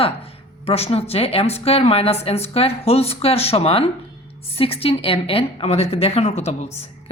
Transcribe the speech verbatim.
প্রশ্ন হচ্ছে M square minus N square whole square সমান সিক্সটিন এম এন আমাদেরকে দেখানোর কথা বলছে।